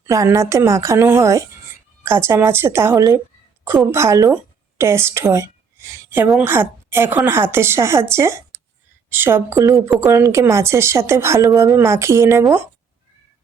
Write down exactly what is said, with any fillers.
রান্নাতে মাখানো হয় কাঁচা মাছে তাহলে খুব ভালো টেস্ট হয়। এবং হাত এখন হাতের সাহায্যে সবগুলো উপকরণকে মাছের সাথে ভালোভাবে মাখিয়ে নেব।